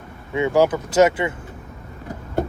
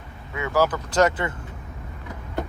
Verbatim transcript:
rear bumper protector.